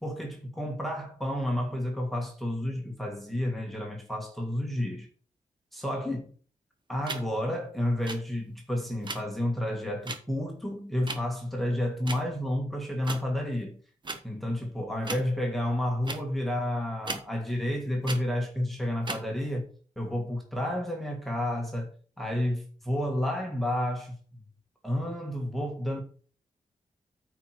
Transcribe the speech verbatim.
Porque, tipo, comprar pão é uma coisa que eu faço todos os dias, fazia, né? Geralmente faço todos os dias. Só que agora, ao invés de, tipo assim, fazer um trajeto curto, eu faço o trajeto mais longo para chegar na padaria. Então, tipo, ao invés de pegar uma rua, virar à direita e depois virar à esquerda e chegar na padaria, eu vou por trás da minha casa, aí vou lá embaixo, ando, vou dando